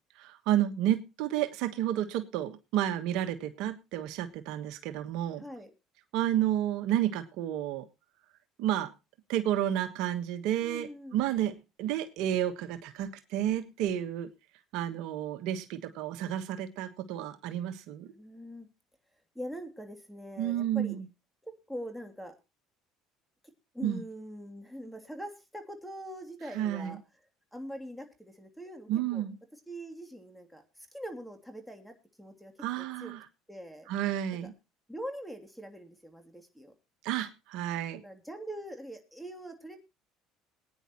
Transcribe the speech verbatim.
あの、ネットで先ほどちょっと前は見られてたっておっしゃってたんですけども、はい。あの、何かこう、まあ、手頃な感じうで、んうん。までで、栄養価が高くてっていう、あの、レシピとかを探されたことはあります？うーん。いや、なんかですうね、やっぱりん。結構なんか、きうーうん。ん、ま、探したこと自体ははい。あんまりなくてですね、というのも結構うん。私自身なんか好きなものを食べたいなって気持ちが結構強くっああ、て、なんかはい。料理名で調べるんですよ、まずレシピを。あ、はい。だからジャンル、だから栄養はとれ